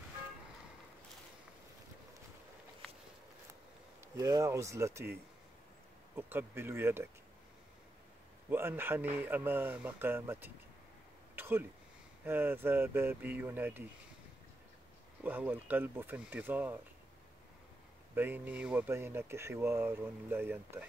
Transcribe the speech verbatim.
يا عزلتي أقبل يدك وأنحني أمام قامتك. ادخلي، هذا بابي يناديك، وهو القلب في انتظار. بيني وبينك حوار لا ينتهي.